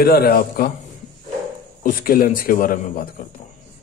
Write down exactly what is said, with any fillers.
Mirror है आपका, उसके लेंस के बारे में बात करता हूँ।